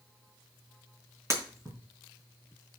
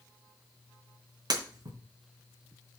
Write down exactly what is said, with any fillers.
(no speech)